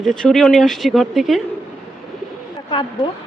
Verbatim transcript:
যে ছুরিও নিয়ে আসছি ঘর থেকে, কাটবো।